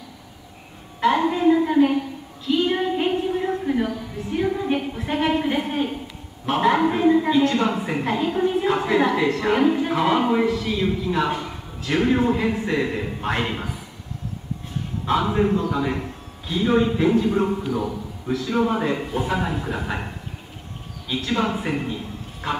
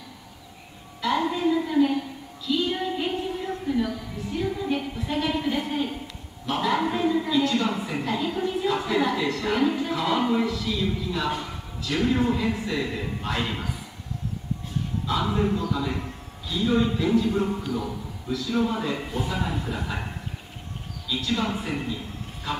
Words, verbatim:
安全のため黄色い点字ブロックの後ろまでお下がりください。安全のため駆け込み乗車はおやめください。川越市行きがじゅうりょう編成で参ります。安全のため黄色い点字ブロックの後ろまでお下がりください。いちばん線に